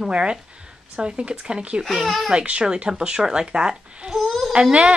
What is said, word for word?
wear it. So I think it's kind of cute being like Shirley Temple short like that. And then